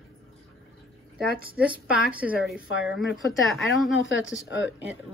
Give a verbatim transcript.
That's, this box is already fire. I'm going to put that, I don't know if that's a, a